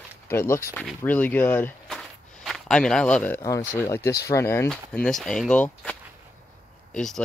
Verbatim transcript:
but it looks really good. I mean, I love it, honestly. Like, this front end and this angle is like